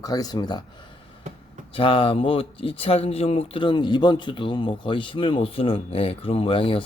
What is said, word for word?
하겠습니다. 자, 뭐 이 차 전지 종목들은 이번 주도 뭐 거의 힘을 못 쓰는 예, 그런 모양이었습니다.